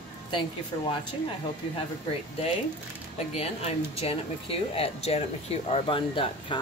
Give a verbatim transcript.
Thank you for watching. I hope you have a great day. Again, I'm Janet McHugh at janet mchugh arbonne dot com.